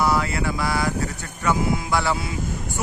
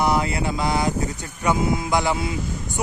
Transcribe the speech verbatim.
நம. திருச்சிற்றம்பலம்.